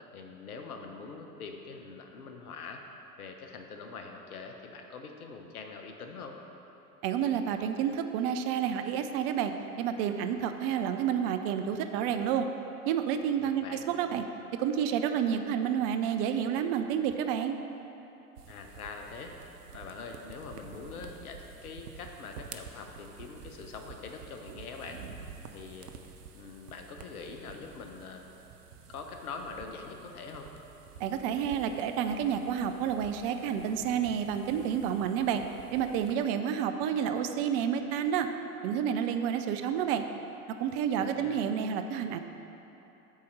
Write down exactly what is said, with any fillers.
Thì nếu mà mình muốn tìm cái hình ảnh minh họa về các hành tinh ở ngoài hành chế thì bạn có biết cái nguồn trang nào uy tín không? Bạn cũng nên là vào trang chính thức của NASA này hoặc e ét a đó bạn, để mà tìm ảnh thật ha, lẫn cái minh họa kèm chú thích rõ ràng luôn. Nhóm vật lý thiên văn Được trên bạn. Facebook đó bạn, thì cũng chia sẻ rất là nhiều cái hình minh họa nè, dễ hiểu lắm bằng tiếng Việt đó bạn. À, ra là thế. Mà bạn ơi, nếu mà mình muốn á, giải thích cái cách mà các nhà khoa học tìm kiếm cái sự sống ngoài trái đất cho người nghe á bạn, thì ừm, bạn có cái gợi ý nào giúp mình ờ, có cách nói mà đơn giản nhất có thể không? Bạn có thể ha là kể rằng các nhà khoa học đó là quan sát cái hành tinh xa nè bằng kính viễn vọng mạnh đó bạn, để mà tìm cái dấu hiệu hóa học á, như là oxy nè, metan đó. Những thứ này nó liên quan đến sự sống đó bạn. Nó cũng theo dõi cái tín hiệu này hoặc là cái hình ảnh